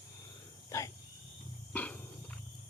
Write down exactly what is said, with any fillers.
Đây.